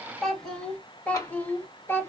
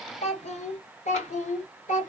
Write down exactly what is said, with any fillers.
Betty, Betty, Betty.